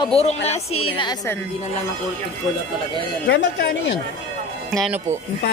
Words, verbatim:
Burong na si Naasan. Hindi na lang ng color talaga yan. Kaya magkano yan? Ano po?